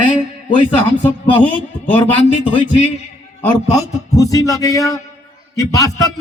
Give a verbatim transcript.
ओहि से हम सब बहुत गौरवान्वित होई छी और बहुत खुशी लगे कि वास्तव